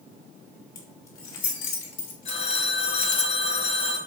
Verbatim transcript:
(no speech)